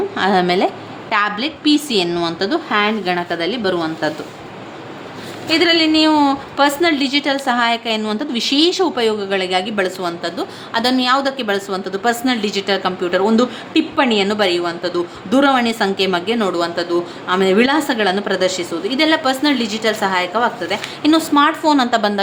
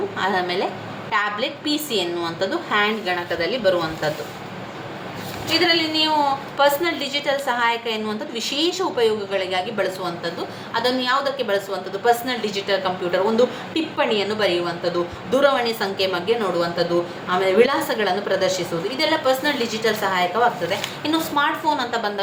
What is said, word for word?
ಆಮೇಲೆ tablet P C ಎನ್ನುವಂಥದ್ದು hand ಗಣಕದಲ್ಲಿ ಬರುವಂಥದ್ದು. ಇದರಲ್ಲಿ ನೀವು ಪರ್ಸನಲ್ ಡಿಜಿಟಲ್ ಸಹಾಯಕ ಎನ್ನುವಂಥದ್ದು ವಿಶೇಷ ಉಪಯೋಗಗಳಿಗಾಗಿ ಬಳಸುವಂಥದ್ದು. ಅದನ್ನು ಯಾವುದಕ್ಕೆ ಬಳಸುವಂಥದ್ದು? ಪರ್ಸನಲ್ ಡಿಜಿಟಲ್ ಕಂಪ್ಯೂಟರ್, ಒಂದು ಟಿಪ್ಪಣಿಯನ್ನು ಬರೆಯುವಂಥದ್ದು, ದೂರವಾಣಿ ಸಂಖ್ಯೆ ಬಗ್ಗೆ ನೋಡುವಂಥದ್ದು, ಆಮೇಲೆ ವಿಳಾಸಗಳನ್ನು ಪ್ರದರ್ಶಿಸುವುದು, ಇದೆಲ್ಲ ಪರ್ಸನಲ್ ಡಿಜಿಟಲ್ ಸಹಾಯಕವಾಗ್ತದೆ. ಇನ್ನು ಸ್ಮಾರ್ಟ್ ಫೋನ್ ಅಂತ ಬಂದಾಗ